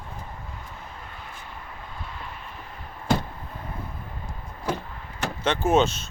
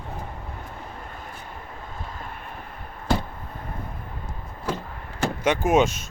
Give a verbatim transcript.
Також